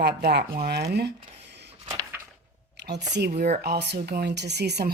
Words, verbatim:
got that one. Let's see, we're also going to see some